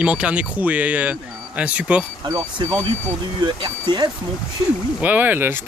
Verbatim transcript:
Il manque un écrou et euh, un support. Alors c'est vendu pour du R T F, mon cul, oui. Ouais, ouais, là, je